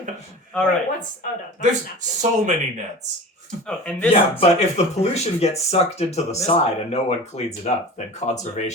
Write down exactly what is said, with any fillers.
All right. What's oh no? There's so many nets. Oh, and this yeah, but if the pollution gets sucked into the this, side and no one cleans it up, then conservation